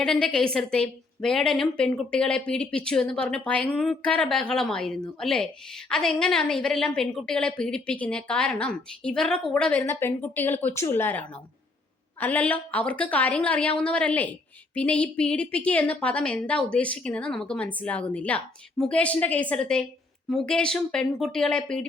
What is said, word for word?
വേടന്റെ കേസെടുത്തേ, വേടനും പെൺകുട്ടികളെ പീഡിപ്പിച്ചു എന്ന് പറഞ്ഞ് ഭയങ്കര ബഹളമായിരുന്നു അല്ലേ. അതെങ്ങനെയാണ് ഇവരെല്ലാം പെൺകുട്ടികളെ പീഡിപ്പിക്കുന്നത്? കാരണം ഇവരുടെ കൂടെ വരുന്ന പെൺകുട്ടികൾ കൊച്ചു പിള്ളേരാണോ? അല്ലല്ലോ, അവർക്ക് കാര്യങ്ങൾ അറിയാവുന്നവരല്ലേ. പിന്നെ ഈ പീഡിപ്പിക്കുക എന്ന പദം എന്താ ഉദ്ദേശിക്കുന്നതെന്ന് നമുക്ക് മനസ്സിലാകുന്നില്ല. മുകേഷിന്റെ കേസെടുത്തേ, മുകേഷും പെൺകുട്ടികളെ പീഡി